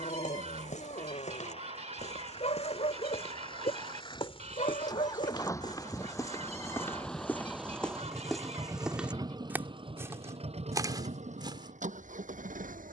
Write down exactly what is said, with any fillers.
(no speech)